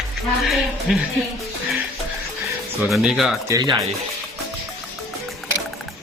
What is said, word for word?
ส่วนอันนี้ก็เจ๊ใหญ่